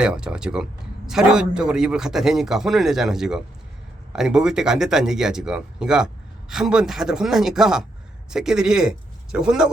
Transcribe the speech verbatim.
저 지금 사료 아, 쪽으로 입을 갖다 대니까 혼을 내잖아 지금. 아니 먹을 때가 안 됐다는 얘기야 지금. 그러니까 한 번 다들 혼나니까 새끼들이 저 혼나고